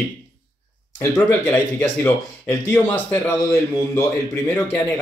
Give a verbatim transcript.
El propio Al-Khelaifi, que ha sido el tío más cerrado del mundo, el primero que ha negado